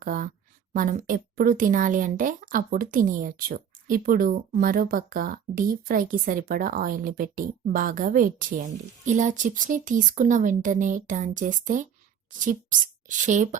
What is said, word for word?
ముక్క మనం ఎప్పుడు తినాలి అంటే అప్పుడు తినేయచ్చు. ఇప్పుడు మరో పక్క డీప్ ఫ్రైకి సరిపడా ఆయిల్ని పెట్టి బాగా వేడి చేయండి. ఇలా చిప్స్ని తీసుకున్న వెంటనే టర్న్ చేస్తే చిప్స్ షేప్